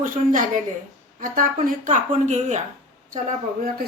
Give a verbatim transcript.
पुसून झालेले. आता आपण हे कापून घेऊया. चला बघूया.